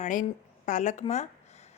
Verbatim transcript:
પાણી પાલકમાં